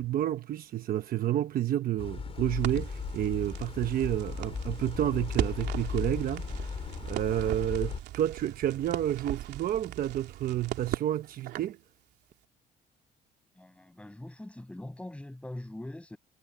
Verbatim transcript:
Ball en plus et ça m'a fait vraiment plaisir de rejouer et euh, partager euh, un, un peu de temps avec, euh, avec mes collègues là. Euh, toi, tu, tu as bien euh, joué au football ou tu as d'autres euh, passions, activités? Euh, bah, je joue au foot, ça fait longtemps que j'ai pas joué. C'est